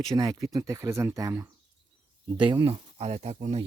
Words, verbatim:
Починає квітнути хризантема. Дивно, але так воно є.